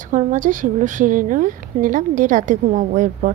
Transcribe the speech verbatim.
কাজকর্ম আছে সেগুলো সেরে নিলাম, দিয়ে রাতে ঘুমাবো এরপর।